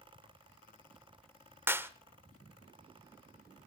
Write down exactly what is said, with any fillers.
(no speech)